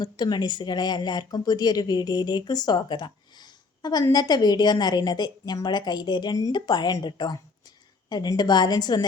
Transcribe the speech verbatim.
മുത്തുമണിസുകളെ എല്ലാവർക്കും പുതിയൊരു വീഡിയോയിലേക്ക് സ്വാഗതം. അപ്പോൾ ഇന്നത്തെ വീഡിയോ എന്ന് പറയുന്നത് നമ്മളെ കയ്യിൽ രണ്ട് പഴം ഉണ്ട് കേട്ടോ. രണ്ട് ബാലൻസ് വന്ന